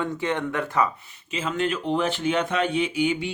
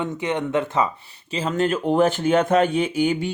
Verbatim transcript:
के अंदर था कि हमने जो ओ एच लिया था ये ए बी